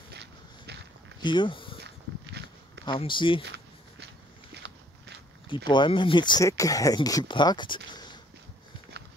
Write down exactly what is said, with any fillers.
Hier haben sie die Bäume mit Säcke eingepackt